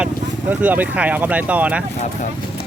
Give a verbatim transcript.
ก็คือเอาไปขายเอากำไรต่อนะครับครับ